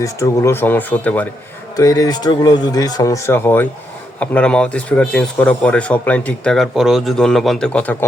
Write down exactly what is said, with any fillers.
রেজিস্টারগুলো সমস্যা হতে পারে। তো এই রেজিস্টারগুলো যদি সমস্যা হয়, আপনারা মাউথ স্পিকার চেঞ্জ করার পরে সব লাইন ঠিক থাকার পরেও যদি অন্য প্রান্তে কথা